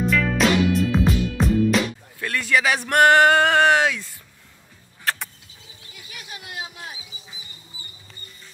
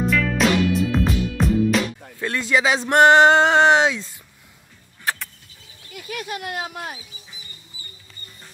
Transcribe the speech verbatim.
Feliz Dia das Mães! E que é Dia das Mães?